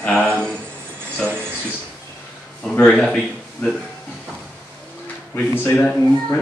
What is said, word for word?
Um, so it's just, I'm very happy that we can see that in